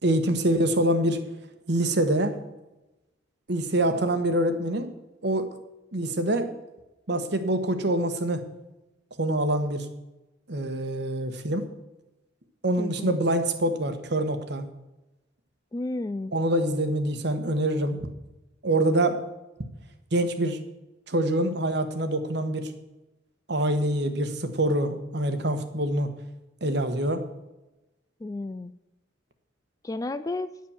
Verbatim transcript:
eğitim seviyesi olan bir lisede, liseye atanan bir öğretmenin o lisede basketbol koçu olmasını konu alan bir e, film. Onun dışında Blind Spot var, Kör Nokta. Hmm. Onu da izlemediysen öneririm. Orada da genç bir çocuğun hayatına dokunan bir aileyi, bir sporu, Amerikan futbolunu ele alıyor. Hmm. Genelde